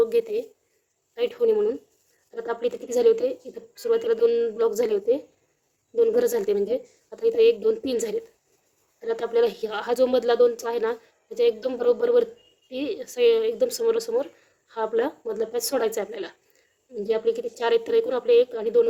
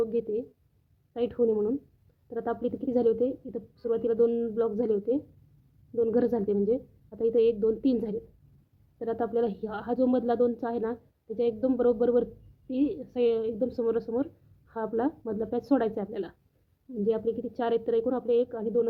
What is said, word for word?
घेते टाईट होणे म्हणून. तर आता आपले इथे किती झाले होते, इथं सुरुवातीला दोन ब्लॉक झाले होते, दोन घरं झाले म्हणजे आता इथं एक दोन तीन झालेत. तर आता आपल्याला हा जो मधला दोनचा आहे ना त्याच्या एकदम बरोबर वरती एकदम समोरासमोर हा आपला मधला पॅच सोडायचा आहे आपल्याला. म्हणजे आपले किती चार आहेत तर एकूण आपले एक आणि दोन